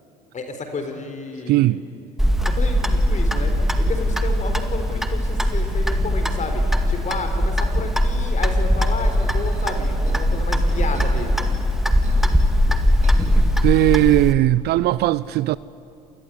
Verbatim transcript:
essa coisa de... Sim. Eu falei por isso, né? Porque você tem um algum conflito que você tem como, sabe? Tipo, ah, começar por aqui, aí você vai pra lá, já vou, sabe? Uma coisa mais guiada dele. Você tá numa fase que você tá